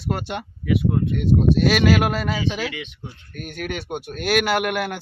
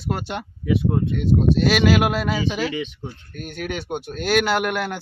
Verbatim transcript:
వేసుకోవచ్చా? వేసుకోవచ్చు వేసుకోవచ్చు ఏ నేలలో అయినా సరే ఈ సీడ్ వేసుకోవచ్చు. ఏ నేలలో అయినా